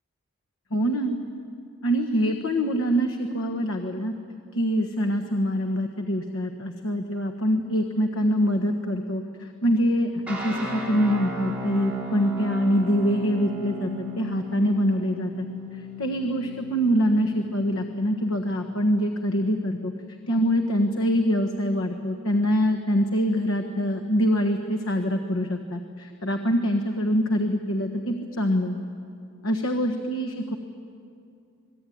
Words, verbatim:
हो ना. आणि हे पण मुलांना शिकवावं लागेल ना, की सणा-समारंभाच्या दिवसात असं जेव्हा आपण एकमेकांना मदत करतो, म्हणजे जसं का तुम्ही म्हटलं, की पणत्या आणि दिवे हे विकले जातात, ते हाताने बनवले जातात. तर ही गोष्ट पण मुलांना शिकवावी लागते ना, की बघा आपण जे खरेदी करतो, त्यामुळे त्यांचाही व्यवसाय वाढतो. त्यांना त्यांच्याही घरात अ, दिवाळी ते साजरा करू शकतात. तर आपण त्यांच्याकडून खरेदी केलं तर किती चांगलं. अशा गोष्टी शिकव